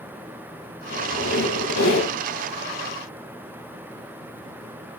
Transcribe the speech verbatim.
(no speech)